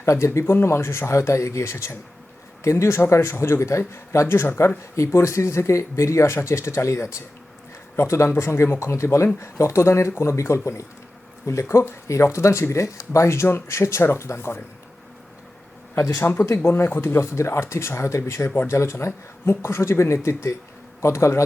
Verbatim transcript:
রাজ্যের বিপন্ন মানুষের সহায়তায় এগিয়ে এসেছেন। কেন্দ্রীয় সরকারের সহযোগিতায় রাজ্য সরকার এই পরিস্থিতি থেকে বেরিয়ে আসার চেষ্টা চালিয়ে যাচ্ছে। রক্তদান প্রসঙ্গে মুখ্যমন্ত্রী বলেন, রক্তদানের কোনো বিকল্প নেই। উল্লেখ্য, এই রক্তদান শিবিরে বাইশ জন স্বেচ্ছায় রক্তদান করেন। রাজ্যে সাম্প্রতিক বন্যায় ক্ষতিগ্রস্তদের আর্থিক সহায়তার বিষয়ে পর্যালোচনায় মুখ্য সচিবের নেতৃত্বে গতকাল